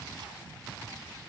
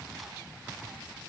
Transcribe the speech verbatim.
(no speech)